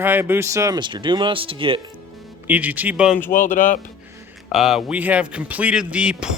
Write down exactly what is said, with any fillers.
Hayabusa, Mister Dumas, to get E G T bungs welded up. Uh, we have completed the